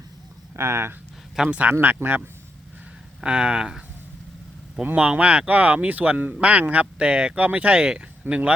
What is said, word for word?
อ่าทำสารหนักนะครับอ่าผมมองว่าก็มีส่วนบ้างครับแต่ก็ไม่ใช่หนึ่งร้อย